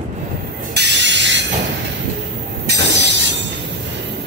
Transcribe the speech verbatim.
(no speech)